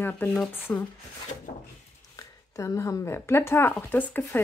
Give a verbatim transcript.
benutzen. Dann haben wir Blätter, auch das gefällt